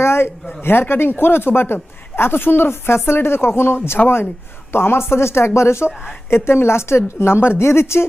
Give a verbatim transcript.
Hair cutting করেছো but এত সুন্দর ফ্যাসিলিটিতে কখনো যাওয়া হয়নি, তো আমার সাজেস্ট একবার এসো। এতে আমি লাস্টে নাম্বার দিয়ে দিচ্ছি,